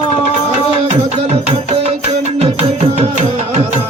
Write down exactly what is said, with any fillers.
గజలు పట్టే కన్ను